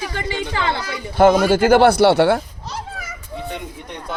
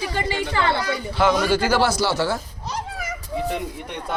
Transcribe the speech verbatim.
तिकडनं इथं आला पहिलं. हा मग तो तिथं बसला होता का? इथं इथं